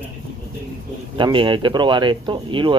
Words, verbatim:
También hay que probar esto y luego